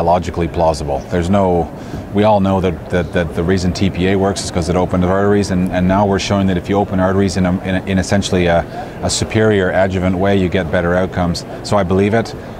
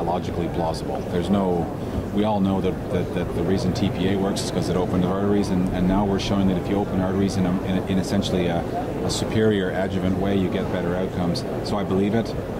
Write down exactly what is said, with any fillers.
logically plausible. There's no, we all know that, that, that the reason T P A works is because it opened arteries, and, and now we're showing that if you open arteries in, a, in, a, in essentially a, a superior adjuvant way, you get better outcomes. So I believe it.